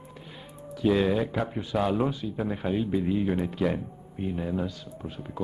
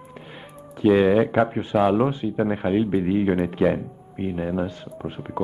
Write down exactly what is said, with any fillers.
Και κάποιος άλλος ήταν Χαλίλ Μπεντί Γιονετιέν, είναι ένας προσωπικός